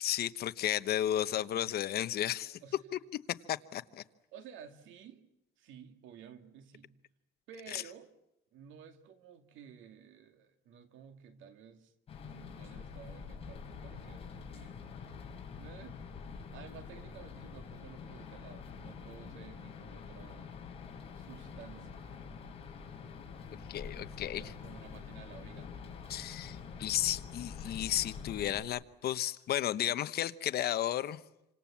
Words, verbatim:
Sí, porque es de dudosa procedencia. O sea, sí, sí, obviamente sí, pero no es como que, no es como que tal vez hayan estado en partes parciales que, eh. Además, técnicamente no toco lo que dice la orden, no posee ninguna sustancia Ok, ok. como, como una máquina de la origami. Y si, y, y si tuvieras la pos... Bueno, digamos que el creador.